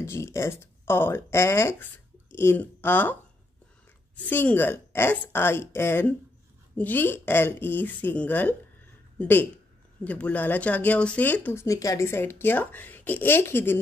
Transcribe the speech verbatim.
G S all eggs in a single S I N G L E single day। जब वो लालच आ गया उसे तो उसने क्या डिसाइड किया कि एक ही दिन